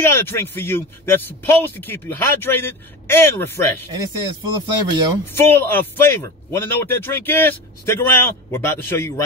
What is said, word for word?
got a drink for you that's supposed to keep you hydrated and refreshed. And it says full of flavor, yo. Full of flavor. Want to know what that drink is? Stick around. We're about to show you right